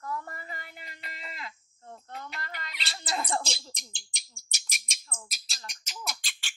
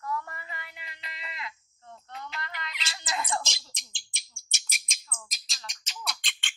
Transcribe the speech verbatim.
có mahal na na, có có mahal na na. Ôi, trời, sao là khó.